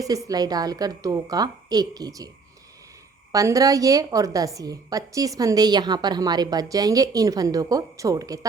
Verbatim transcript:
इस सिलाई डालकर दो का एक कीजिए। पंद्रह ये और दस ये, पच्चीस फंदे यहाँ पर हमारे बच जाएंगे इन फंदों को छोड़ के।